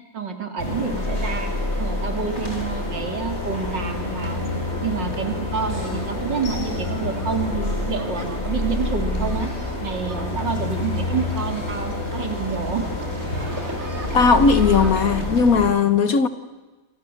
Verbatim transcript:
xong rồi tao ấn thì nó sẽ ra, xong rồi tao bôi thêm cái cồn vàng vào. Nhưng mà cái con này thì tao không biết là như thế không được không, liệu nó bị nhiễm trùng không á. Mày đã bao giờ bị những cái con như tao có hay bị nhiều không? Tao cũng bị nhiều mà, nhưng mà nói chung là